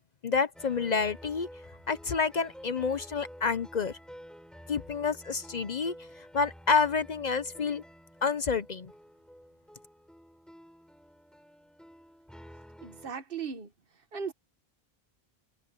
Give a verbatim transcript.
That familiarity acts like an emotional anchor, keeping us steady when everything else feels uncertain. Exactly. And